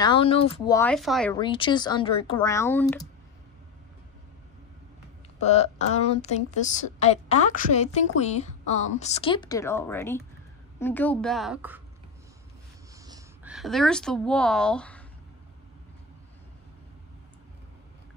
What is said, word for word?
I don't know if Wi-Fi reaches underground, but I don't think this, I actually, I think we um, skipped it already. Let me go back. There's the wall.